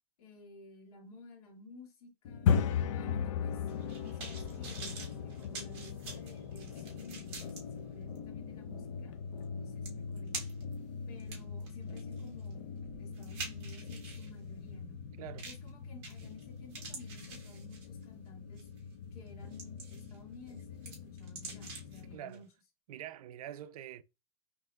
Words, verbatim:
eh, la moda, la música, obviamente pues muchos estilos, eh, como la letra de, del cine, pues se podría decir también de la música, no sé si me corrijo, pero siempre ha sido como Estados Unidos en su mayoría, ¿no? Claro. Entonces como que allá en ese tiempo también encontraban muchos cantantes que eran estadounidenses y escuchaban allá, o sea, había Claro. muchos. Mira, mira, eso te,